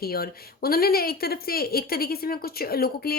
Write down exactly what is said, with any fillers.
की और उन्होंने ना एक तरफ से एक तरीके से मैं कुछ लोगों के लिए